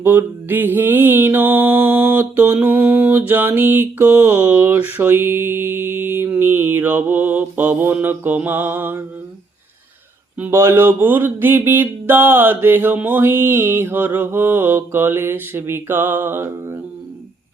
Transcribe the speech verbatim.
বুদ্ধিহীন তনু Jannik সৈমি রব পবন কুমার। বল বুদ্ধি বিদ্যা দেহ মোহি হরহ কলেশ বিকার।